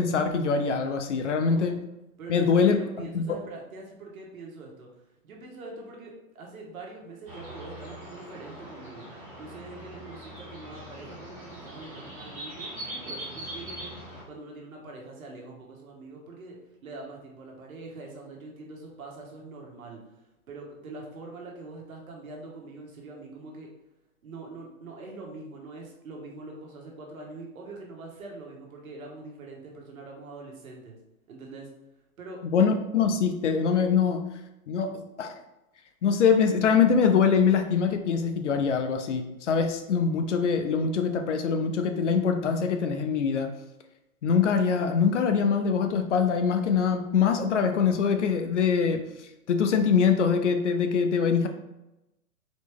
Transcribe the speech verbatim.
pensar que yo haría algo así. Realmente Pero me ¿sabes por qué duele. pienso? ¿Sabes? Espera, te voy a decir por qué pienso esto. Yo pienso esto porque hace varios meses ya que vos estabas como diferente conmigo. No sé, desde que te pusiste a tu nueva pareja, como que estás alejando más de mí. Yo entiendo eso. Yo entiendo que cuando uno tiene una pareja se aleja un poco de sus amigos porque le da más tiempo a la pareja, esa onda. Yo entiendo eso pasa, eso es normal. Pero de la forma en la que vos estás cambiando conmigo, en serio, a mí como que no, no, no es lo mismo, no es lo mismo lo que pasó hace cuatro años y obvio que no va a ser lo mismo porque éramos diferentes personas, éramos adolescentes, ¿entendés? Pero Vos no me conociste, no me, no, no, no sé, me- realmente me duele y me lastima que pienses que yo haría algo así. Sabes lo mucho que, lo mucho que te aprecio, lo mucho que te- la importancia que tenés en mi vida. Nunca haría, nunca hablaría mal de vos a tu espalda y más que nada, más otra vez con eso de que, de, de tus sentimientos, de que, de, de que te venís